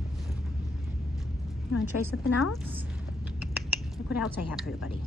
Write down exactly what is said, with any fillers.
You want to try something else? Look what else I have for you, buddy.